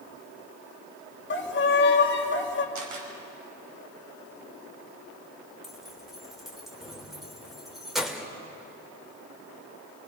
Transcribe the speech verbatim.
(no speech)